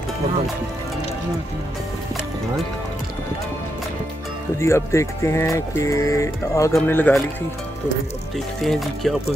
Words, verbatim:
तो जी अब देखते हैं कि आग हमने लगा ली थी, तो अब देखते हैं जी क्या